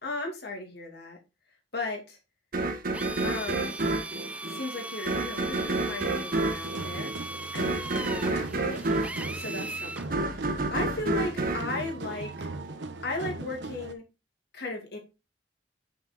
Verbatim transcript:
Oh, I'm sorry to hear that. But, um, seems like you're, you know, finding it. So that's something. I feel like I like I like working kind of in